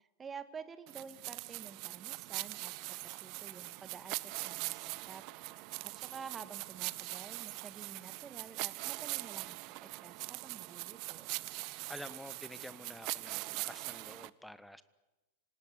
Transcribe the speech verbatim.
Kaya pwede rin gawing parte ng karanasan at pagkatuto yung pag-a-assess ng mga workshop. At saka habang tumatagal, mas naging natural at madali na lang ang pag-adjust habang nagluluto. Alam mo, binigyan mo na ako ng lakas ng loob para